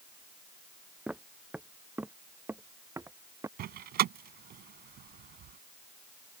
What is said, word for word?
(no speech)